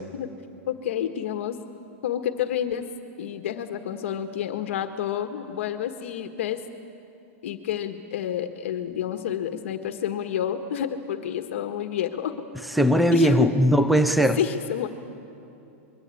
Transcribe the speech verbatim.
Ok, digamos, como que te rindes y dejas la consola un, tie- un rato, vuelves y ves y que el, eh, el, digamos, el sniper se murió porque ya estaba muy viejo. Se muere viejo, Y no puede ser. sí, se murió.